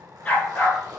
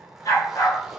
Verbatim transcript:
(no speech)